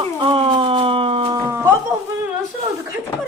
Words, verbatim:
Aa. Baba bunu nasıl aldık? Kaç para